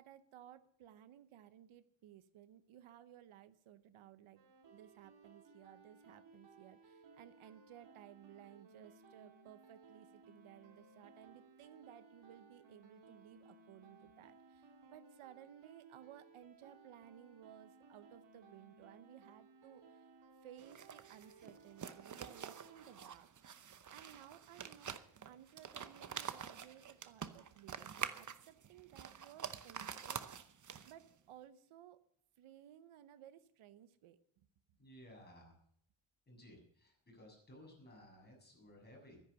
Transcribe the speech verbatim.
I thought planning guaranteed peace. When you have your life sorted out, like this happens here, this happens here, an entire timeline just uh, perfectly sitting there in the start, and you think that you will be able to live according to that. But suddenly, our entire planning was out of the window, and we had to face the uncertainty. We were left in the dark. And now I know uncertainty is always a part of living. Accepting that was painful, but also freeing in a very strange way. Yeah, indeed. Because those nights were heavy.